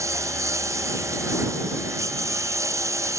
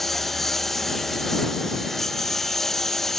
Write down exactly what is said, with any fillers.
(no speech)